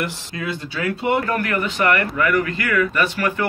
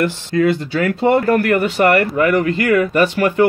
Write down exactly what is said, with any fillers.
This here's the drain plug. On the other side, right over here, that's my filter.